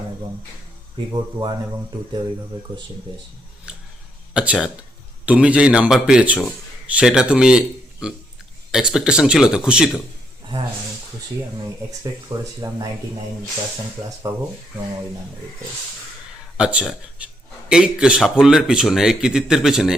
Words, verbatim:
এবং pivot one এবং টুতে ওইভাবে কোশ্চেন পেয়েছি। আচ্ছা, তুমি যেই নাম্বার পেয়েছো সেটা তুমি এক্সপেকটেশন ছিল তো, খুশি তো? হ্যাঁ আমি খুশি, আমি এক্সপেক্ট করেছিলাম নাইনটি নাইন পার্সেন্ট ক্লাস পাবো এবং ওই নাম্বারই পেয়েছি। আচ্ছা, এই সাফল্যের পিছনে, এই কৃতিত্বের পেছনে